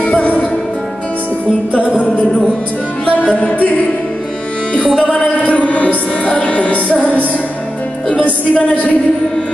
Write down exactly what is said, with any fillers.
Se juntaban de noche en la cantina y jugaban al truco hasta el cansancio. Tal vez sigan allí